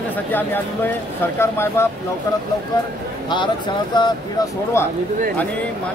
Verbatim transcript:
साठी आम्ही आलेलो आहे. सरकार मायबाप लवकरात लवकर हा आरक्षणाचा तिढा सोडवा आणि